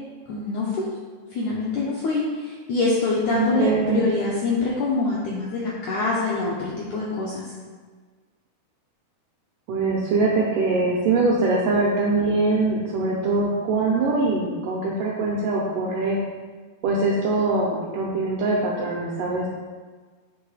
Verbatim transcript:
no fui, finalmente no fui y estoy dándole prioridad siempre como a temas de la casa y a otro tipo de cosas. Pues fíjate que sí me gustaría saber también, sobre todo, cuándo y con qué frecuencia ocurre, pues, esto rompimiento de patrones, ¿sabes?